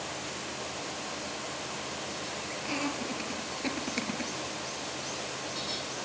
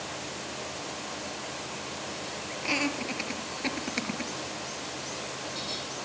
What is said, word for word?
(no speech)